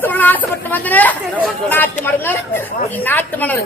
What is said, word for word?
ஆசைப்பட்டு வந்தேன் நாட்டு மருந்து நாட்டு மணல்